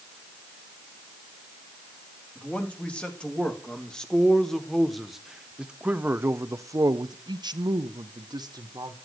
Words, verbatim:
And once we set to work on the scores of hoses that quivered over the floor with each move of the distant bonfire.